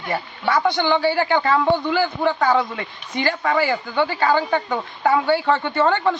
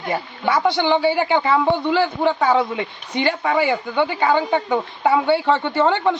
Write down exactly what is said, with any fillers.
বাতাসের লগে এটা কাল খাম্বো ঝুলে পুরো তারও ঝুলে সিরা তারাই আসছে যদি কারেন্ট থাকতো তামগাই ক্ষয়ক্ষতি অনেক মানুষ